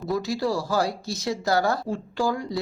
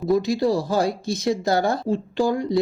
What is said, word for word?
গঠিত হয় কিসের দ্বারা? উত্তল